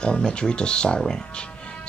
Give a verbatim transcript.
Elementary to Cy Ranch.